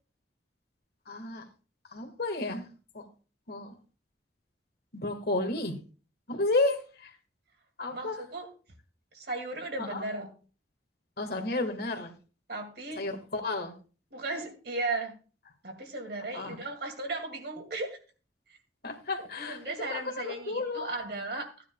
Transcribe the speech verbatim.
Ah, apa ya? Oh, oh, brokoli. Apa sih? Apa? Maksudku sayurnya udah oh, bener. Oh, sayurnya udah bener. Tapi sayur kol. Bukan, iya. Tapi sebenarnya oh. udah aku kasih tau, udah aku bingung. Sebenarnya sayur yang bisa nyanyi itu adalah